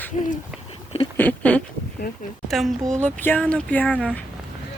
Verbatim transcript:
Там було п'яно-п'яно.